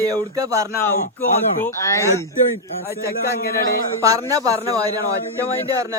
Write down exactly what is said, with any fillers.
എവിടുക്ക പറഞ്ഞ ഔക്കും ചെക്ക അങ്ങനെയാണ് പറഞ്ഞ പറഞ്ഞ മാതിരിയാണ് ഒറ്റ മൈൻഡ് പറഞ്ഞ